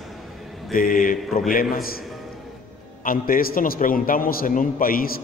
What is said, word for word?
de problemas. Ante esto nos preguntamos, en un país